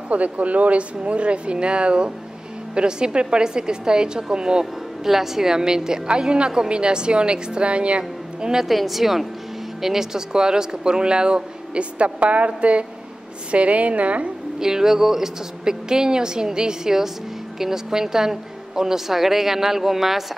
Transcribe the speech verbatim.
de colores muy refinado, pero siempre parece que está hecho como plácidamente. Hay una combinación extraña, una tensión en estos cuadros, que por un lado esta parte serena y luego estos pequeños indicios que nos cuentan o nos agregan algo más